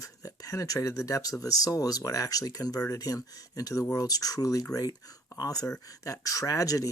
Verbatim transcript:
that penetrated the depths of his soul is what actually converted him into the world's truly great author. That tragedy